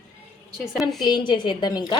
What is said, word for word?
చూసాం, క్లీన్ చేసేద్దాం ఇంకా.